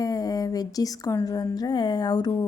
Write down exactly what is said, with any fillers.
veg ಇಸ್ಕೊಂಡ್ರು ಅಂದರೆ ಅವರು